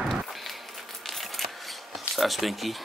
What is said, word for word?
Sa Spanky.